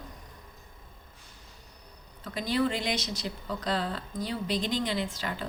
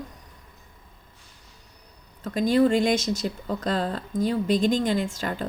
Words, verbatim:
ఒక new relationship, ఒక new beginning అనేది స్టార్ట్ అవుతుంది.